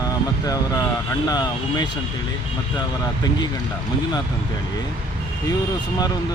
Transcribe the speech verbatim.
ಮತ್ತು ಅವರ ಅಣ್ಣ ಉಮೇಶ್ ಅಂತೇಳಿ ಮತ್ತು ಅವರ ತಂಗಿ ಗಂಡ ಮಂಜುನಾಥ್ ಅಂತೇಳಿ ಇವರು ಸುಮಾರು ಒಂದು